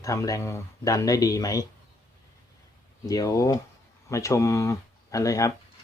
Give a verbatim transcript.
ทำแรงดันได้ดีไหมเดี๋ยวมาชมกันเลยครับ